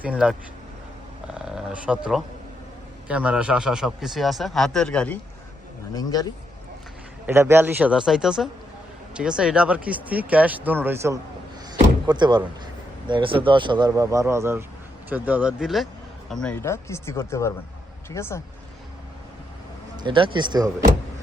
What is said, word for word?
তিন লাখ সতেরো, ক্যামেরা শাসা সব কিছুই আছে, হাতের গাড়ি রানিং গাড়ি। এটা বিয়াল্লিশ হাজার চাইতেছে, ঠিক আছে। এটা আবার কিস্তি ক্যাশ দুটোই চল করতে পারবেন। দেখা গেছে দশ হাজার বা বারো হাজার চোদ্দ হাজার দিলে আপনি এটা কিস্তি করতে পারবেন, ঠিক আছে। এটা কিস্তি হবে।